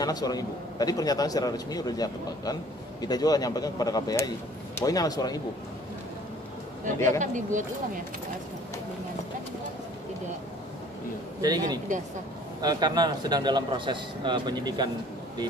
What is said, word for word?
anak seorang ibu. Tadi pernyataan secara resmi sudah dinyatakan, kita juga menyampaikan kepada K P A I bahwa ini anak seorang ibu. Nanti akan kan? dibuat ulang ya, dengan kan tidak. Iya. Jadi gini, uh, karena sedang dalam proses uh, penyidikan di